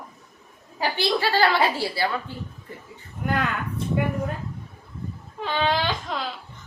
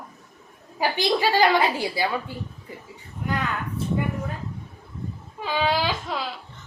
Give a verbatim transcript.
হ্যাঁ পিঙ্কটা তাহলে আমাকে দিয়ে দে, আমার পিঙ্ক ফেভারিট। না কেন ওরা